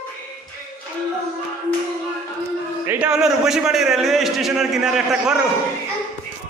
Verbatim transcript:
এইটা হলো রূপসী বাড়ি রেলওয়ে স্টেশনের কিনারে একটা ঘর।